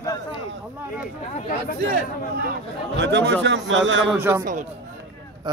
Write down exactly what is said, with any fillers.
Allah razı olsun. Adem hocam, Serkan hocam.